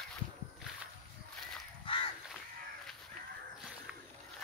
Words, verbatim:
(no speech)